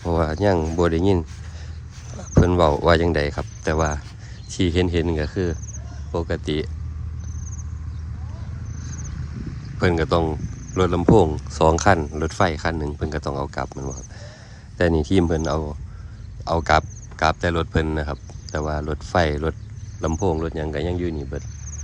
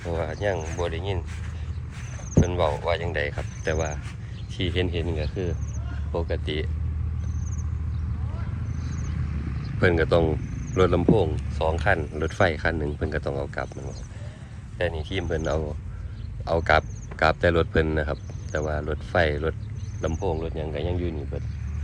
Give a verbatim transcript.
เพราะว่ายังบ่ได้ยินเพิ่นเว้าว่าจังใดครับแต่ว่าที่เห็นเห็นก็คือปกติเพิ่นก็ต้องรถลำโพงสองคันรถไฟคันหนึ่งเพิ่นก็ต้องเอากลับมันว่าแต่นี่ทีมเพิ่นเอาเอากลับกลับแต่รถเพิ่นนะครับแต่ว่ารถไฟรถลำโพงรถหยังก็ยังอยู่นี่เบิด